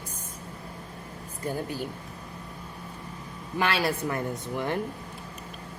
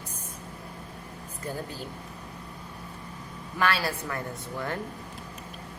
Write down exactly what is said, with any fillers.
It's gonna be minus minus one